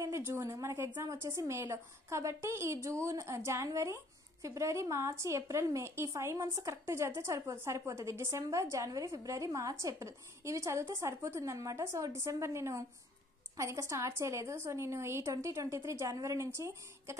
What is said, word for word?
June, మనకి exam వచ్చేసి మేలో, కాబట్టి ఈ జూన్ జనవరి ఫిబ్రవరి మార్చి ఏప్రిల్ మే ఈ ఫైవ్ మంత్స్ కరెక్ట్ చదివితే సరిపో సరిపోతుంది డిసెంబర్ జనవరి ఫిబ్రవరి మార్చ్ ఏప్రిల్ ఇవి చదివితే సరిపోతుంది అనమాట. సో డిసెంబర్ నేను అది ఇంకా స్టార్ట్ చేయలేదు. సో నేను ఈ ట్వంటీ ట్వంటీ త్రీ జనవరి నుంచి ఇంకా